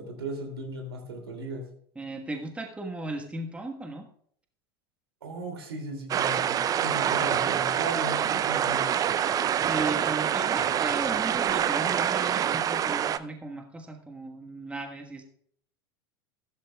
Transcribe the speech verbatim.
Pero tú eres un Dungeon Master, ¿tú ligas? Eh, ¿te gusta como el steampunk o no? Oh, sí, sí, sí. Pone como más cosas, como naves y